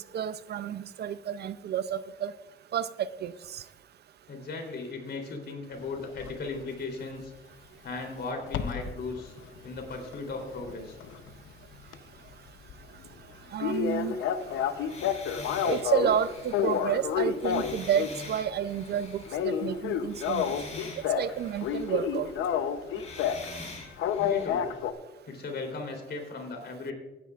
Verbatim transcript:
discussed from historical and philosophical perspectives. Exactly, it makes you think about the ethical implications and what we might lose in the pursuit of progress. Um, P N S F detector it's a milepost lot to four, progress. I three think points. that's why I enjoy books that Main make me two, think so much. no It's like a defects. mental Repeat, workout. no defects. Total Me too. axle. It's a welcome escape from the everyday.